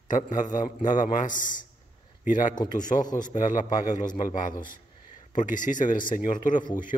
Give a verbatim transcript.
Nada, nada más mirar con tus ojos, verás la paga de los malvados, porque hiciste del Señor tu refugio,